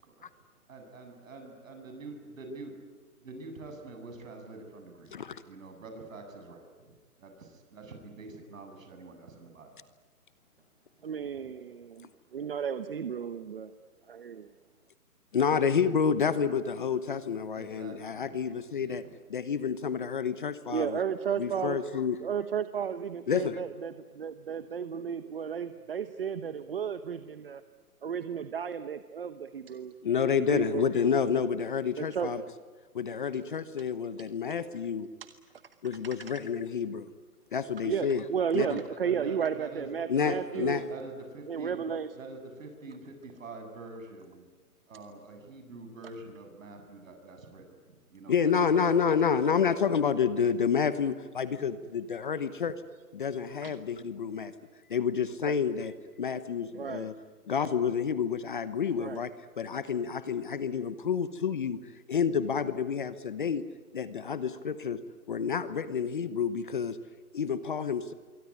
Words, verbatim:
And, and, and, and the New the New the New Testament was translated from the Greek. You know, Brother Fax is right. That's that should be basic knowledge to anyone that's in the Bible. I mean, we know that was Hebrew, but I hear you. Nah, the Hebrew definitely was the Old Testament, right? And I, I can even say that that even some of the early church fathers yeah, early church refer fathers, to early church fathers even listen. said that, that, that, that they believed. Well, they they said that it was written in the original dialect of the Hebrew. No, they didn't. With the no, no, with the early church, church fathers, what the early church said was that Matthew was was written in Hebrew. That's what they yeah. said. Well, yeah, Matthew. okay, yeah, you're right about that. Matthew, not, Matthew not, in Revelation. That is the fifteen fifty-five version, uh, a Hebrew version of Matthew that, that's written. You know? Yeah, no, no, no, no, no. I'm not talking about the the, the Matthew, like because the, the early church doesn't have the Hebrew Matthew. They were just saying that Matthew's. Right. Uh, Gospel was in Hebrew, which I agree with, right. right? But I can, I can, I can even prove to you in the Bible that we have today that the other scriptures were not written in Hebrew because even Paul himself